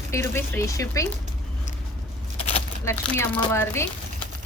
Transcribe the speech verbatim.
Fifty rupees free shipping. Lakshmi అమ్మవారిది